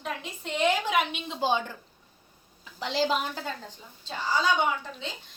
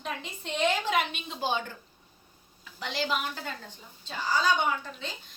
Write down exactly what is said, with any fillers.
అండి same running border భలే బాగుంటుందండి, అసలు చాలా బాగుంటుంది.